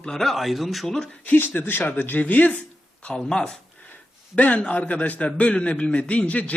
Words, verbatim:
gruplara ayrılmış olur. Hiç de dışarıda ceviz kalmaz. Ben arkadaşlar bölünebilme deyince